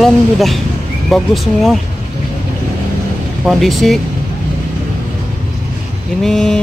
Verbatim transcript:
Jalan udah bagus semua kondisi. Ini